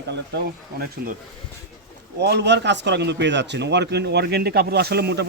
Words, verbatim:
কালারটাও অনেক সুন্দর। অল ওভার কাজ করা কিন্তু পেয়ে যাচ্ছেন। অর্গেন্ডি কাপড় আসলে মোটামুটি